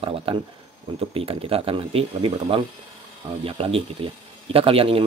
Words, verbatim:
perawatan untuk ikan kita akan nanti lebih berkembang uh, biak lagi gitu ya. Jika kalian ingin